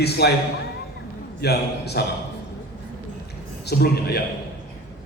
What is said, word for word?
Slide yang kesana sebelumnya ya.